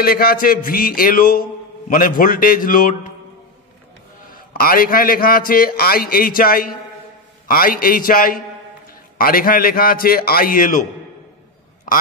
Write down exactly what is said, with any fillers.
লেখা আছে ভিএলও মানে ভোল্টেজ লোড, আর এখানে লেখা আছে আইএইচআই আইএইচআই, আর এখানে লেখা আছে আইএলও